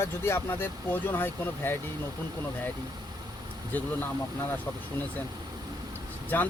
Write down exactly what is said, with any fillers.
যদি আপনাদের প্রয়োজন হয় কোনো ভ্যারাইটি, নতুন কোনো ভ্যারাইটি যেগুলো নাম আপনারা সব শুনেছেন, জানতে